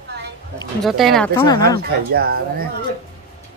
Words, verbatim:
जो tên là thông là nó khải già đấy.